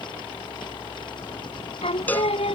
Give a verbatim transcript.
I'm good.